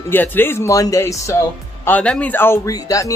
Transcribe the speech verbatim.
Yeah, today's Monday, so uh, that means I'll read. That means.